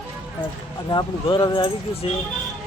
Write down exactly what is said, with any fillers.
અને આપણું ઘર હવે આવી ગયું છે